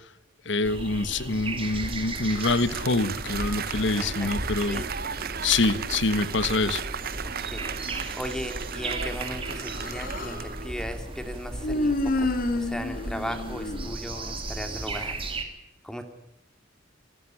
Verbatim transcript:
eh, un, s- un- un- un rabbit hole, que era lo que le dicen, ¿no? Pero sí, sí, me pasa eso. Sí. Oye, ¿y en qué momentos del día y en qué actividades pierdes más el foco? O sea, en el trabajo, estudio, en las tareas del hogar. ¿Cómo